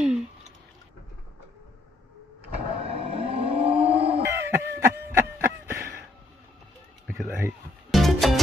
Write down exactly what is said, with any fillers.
Look at that.